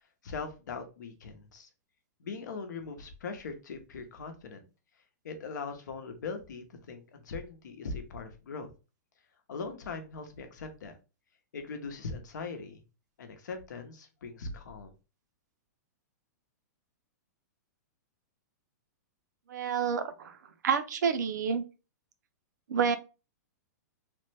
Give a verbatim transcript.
Self-doubt weakens. Being alone removes pressure to appear confident. It allows vulnerability to think uncertainty is a part of growth. Alone time helps me accept that. It reduces anxiety, and acceptance brings calm. Well, actually, when